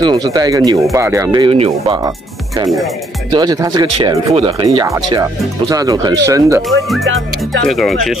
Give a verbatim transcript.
这种是带一个纽把，两边有纽把啊，看到没有？这而且它是个浅腹的，很雅气啊，不是那种很深的。这种其实。